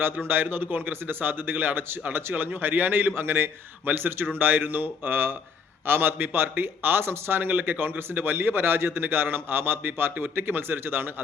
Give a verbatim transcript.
ഗുജറാത്തിലുണ്ടായിരുന്നു, അത് കോൺഗ്രസിന്റെ സാധ്യതകളെ അടച്ച് അടച്ചു കളഞ്ഞു. ഹരിയാനയിലും അങ്ങനെ മത്സരിച്ചിട്ടുണ്ടായിരുന്നു ആം ആദ്മി പാർട്ടി. ആ സംസ്ഥാനങ്ങളിലൊക്കെ കോൺഗ്രസിന്റെ വലിയ പരാജയത്തിന് കാരണം ആം ആദ്മി പാർട്ടി ഒറ്റയ്ക്ക് മത്സരിച്ചതാണ്.